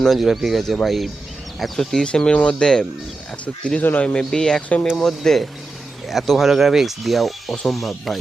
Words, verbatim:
জুড়ে পেয়ে গেছে ভাই একশো তিরিশ এমবির মধ্যে, একশো তিরিশও নয় মেবি একশো এমবির মধ্যে এত ভালো গ্রাফিক্স দেওয়া অসম্ভব ভাই।